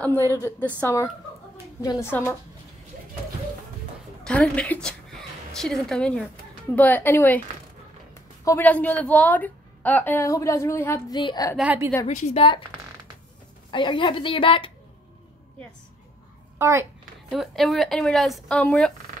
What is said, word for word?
I'm later this summer, during the summer. She doesn't come in here. But anyway, hope you guys enjoy the vlog. Uh, and I hope you guys are really happy, the, uh, happy that Richie's back. Are, are you happy that you're back? Yes. Alright. Anyway, anyway guys, um, we're...